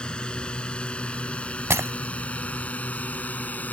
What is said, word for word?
(no speech)